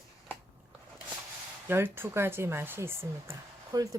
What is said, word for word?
열두 가지 맛이 있습니다. 콜드